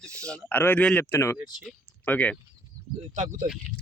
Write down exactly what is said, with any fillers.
అరవై ఐదు వేలు చెప్తున్నావు. ఓకే, తగ్గుతుంది.